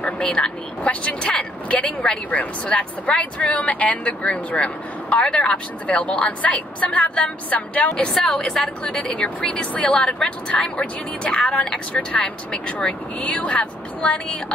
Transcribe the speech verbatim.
or may not need. Question ten, getting ready rooms. So that's the bride's room and the groom's room. Are there options available on site? Some have them, some don't. If so, is that included in your previously allotted rental time, or do you need to add on extra time to make sure you have plenty